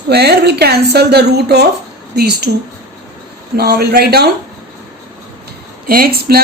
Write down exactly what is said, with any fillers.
Where will cancel the root of these two. Now I will write down x plus